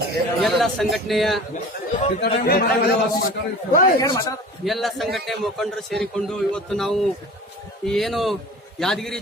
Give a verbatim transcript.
ಎಲ್ಲ ಸಂಘಟನೆಯ ಎಲ್ಲ ಸಂಘಟನೆ ಮುಖಂಡರು ಸೇರಿಕೊಂಡು ಇವತ್ತು ನಾವು ಏನು ಯಾದಗಿರಿ